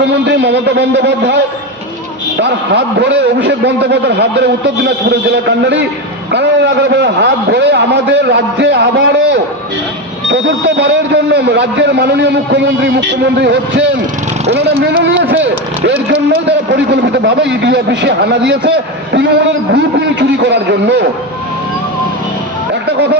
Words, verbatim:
মুখ্যমন্ত্রী মমতা বন্দ্যোপাধ্যায় তার হাত ধরে অভিষেক বন্দ্যোপাধ্যায়ের হাত ধরে উত্তর দিনাজপুর জেলার কান্ডারি কারণ হাত ধরে আমাদের রাজ্যে আবারও চতুর্থবারের জন্য রাজ্যের মাননীয় মুখ্যমন্ত্রী মুখ্যমন্ত্রী হচ্ছেন ওনারা মেনে নিয়েছে। এর জন্যই তারা পরিকল্পিতভাবে ইডি অফিসে হানা দিয়েছে তৃণমূলের ব্লু প্রিন্ট চুরি করার জন্য। একটা কথা